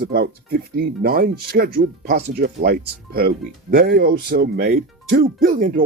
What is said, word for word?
about fifty-nine scheduled passenger flights per week. They also made two billion dollars